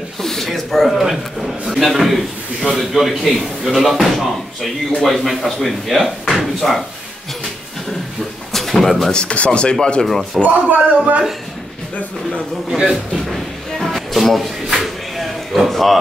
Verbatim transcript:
Cheers, bro. Never lose because you're the you're the king. You're the lucky charm. So you always make us win. Yeah, all the time. Mad man. Son, say bye to everyone. Oh, bye, little man. You good? To mom. Alright.